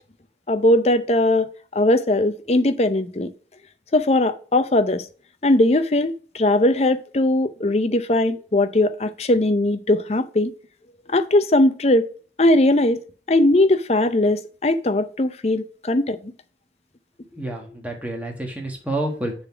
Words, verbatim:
about that uh, ourselves independently. So for of others. And do you feel travel help to redefine what you actually need to happy? After some trip, I realized I need a far less I thought to feel content. Yeah, that realization is powerful.